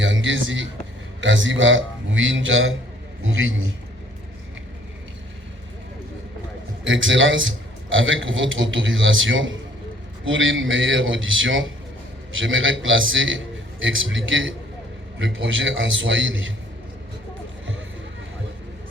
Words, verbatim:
Nyangezi, Kaziba, Bouinja, Bourigny. Excellence, avec votre autorisation, pour une meilleure audition, j'aimerais placer et expliquer le projet en Swahili.